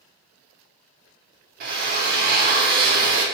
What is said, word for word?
(no speech)